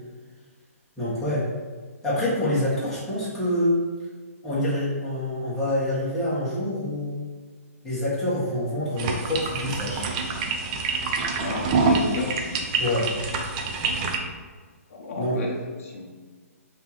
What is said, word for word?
Donc ouais. Après pour les acteurs, je pense qu'on y ri on on va y arriver à un jour où les acteurs vont vendre leur propre message. Ouais. En en Donc vrai, si on